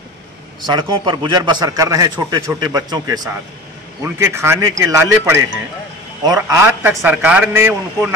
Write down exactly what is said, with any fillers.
सड़कों पर गुजर बसर कर रहे हैं छोटे छोटे बच्चों के साथ, उनके खाने के लाले पड़े हैं और आज तक सरकार ने उनको